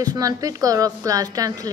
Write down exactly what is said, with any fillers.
This is Manpreet Kaur of class tenth.